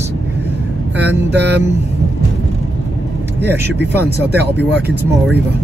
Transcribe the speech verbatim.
and um, yeah, should be fun. So I doubt I'll be working tomorrow either.